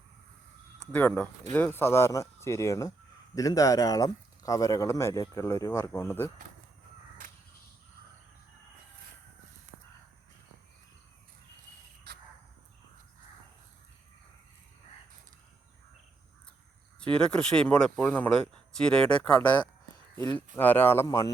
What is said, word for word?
ഇത് കണ്ടോ, ഇത് സാധാരണ ചേരിയാണ്. ഇതിലും ധാരാളം കവരകളും മേലെയൊക്കെ ഉള്ളൊരു വർഗ്ഗമാണിത്. ചീര കൃഷി ചെയ്യുമ്പോൾ എപ്പോഴും നമ്മൾ ചീരയുടെ കടയിൽ ധാരാളം മണ്ണ്